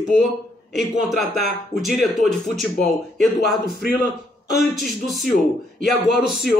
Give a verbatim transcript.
em contratar o diretor de futebol Eduardo Freeland antes do C E O. E agora o C E O